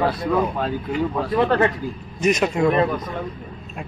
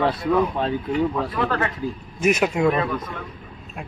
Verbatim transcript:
जी सत्य